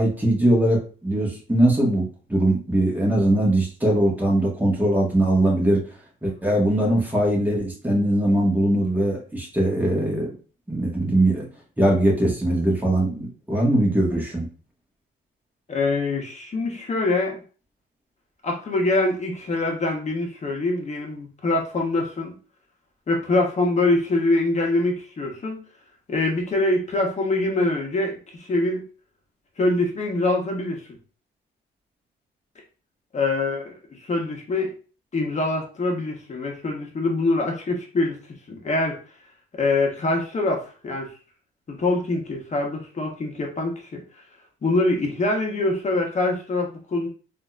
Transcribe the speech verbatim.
I T'ci olarak diyorsun, nasıl bu durum bir en azından dijital ortamda kontrol altına alınabilir ve eğer bunların failleri istendiği zaman bulunur ve işte e, ne bileyim yargıya teslim edilir falan, var mı bir görüşün? Ee, şimdi şöyle, aklıma gelen ilk şeylerden birini söyleyeyim. Diyelim platformdasın ve platform böyle şeyleri engellemek istiyorsun. Ee, bir kere platforma girmeden önce kişiye bir sözleşme imzalatabilirsin. Ee, sözleşme imzalattırabilirsin ve sözleşmede bunları açık açık belirtirsin. Eğer e, karşı taraf, yani stalking'i, cyber stalking yapan kişi bunları ihlal ediyorsa ve karşı taraf bu konu